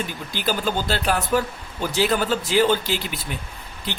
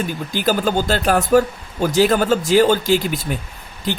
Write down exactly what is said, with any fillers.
T का मतलब होता है ट्रांसफ़र और जे का मतलब जे और के के बीच में, ठीक